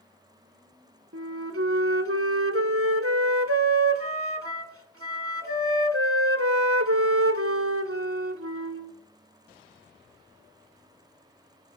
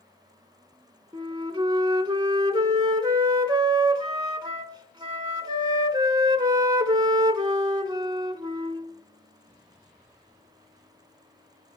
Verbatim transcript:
(no speech)